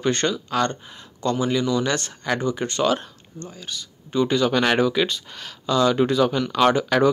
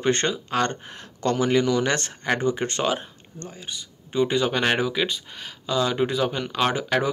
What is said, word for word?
profession are commonly known as advocates or lawyers. Duties of an advocates uh, duties of an ad advocate